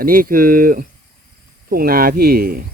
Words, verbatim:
อันนี้คือทุ่งนาที่